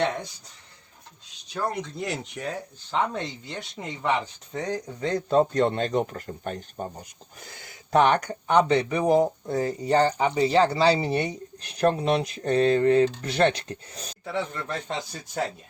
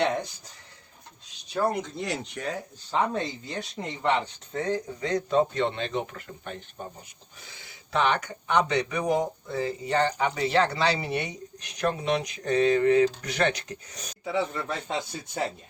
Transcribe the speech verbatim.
jest ściągnięcie samej wierzchniej warstwy wytopionego, proszę Państwa, wosku. Tak, aby było, aby jak najmniej ściągnąć brzeczki. Teraz, proszę Państwa, sycenie.